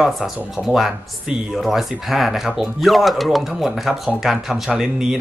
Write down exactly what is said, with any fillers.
ยอดสะสมของเมื่อวานสี่ร้อยสิบห้านะครับผมยอดรวมทั้งหมดนะครับของการทำ challenge นี้